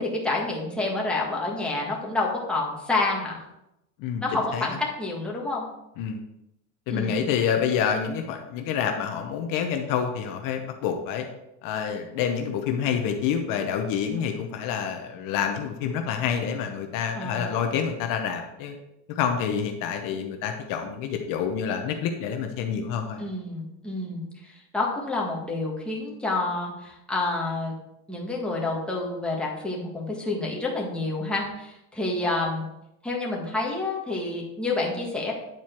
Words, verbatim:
Thì cái trải nghiệm xem ở rạp và ở nhà nó cũng đâu có còn xa mà, Ừm, nó chính không có xác khoảng á. cách nhiều nữa, đúng hông? Ừm, thì mình nghĩ Ừm. thì, ờ, bây giờ những cái khoản những cái rạp mà họ muốn kéo doanh thu thì họ phải bắt buộc phải, ờ, đem những cái bộ phim hay về chiếu, về đạo diễn thì cũng phải là làm những bộ phim rất là hay để mà người ta có thể là lôi Ừm. kéo người ta ra rạp, chứ nếu không thì hiện tại thì người ta sẽ chọn những cái dịch vụ như là Netflix để mà xem nhiều hơn thôi. Ừm, ừm, đó cũng là một điều khiến cho, ờ, những cái người đầu tư về rạp phim họ cũng phải suy nghĩ rất là nhiều ha. Thì, ờm, theo như mình thấy á, thì như bạn chia sẻ